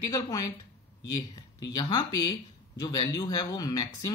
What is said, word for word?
Critical point ये है। तो यहाँ पे जो वैल्यू है वो मैक्सिमम